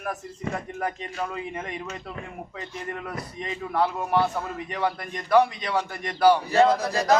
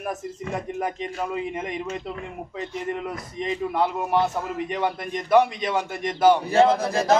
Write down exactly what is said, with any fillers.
సిరిసిల్ల జిల్లా కేంద్రంలో ఈ నెల ఇరవై తొమ్మిది ముప్పై తేదీలలో సిఐ టు నాలుగో మహాసభలు విజయవంతం చేద్దాం విజయవంతం చేద్దాం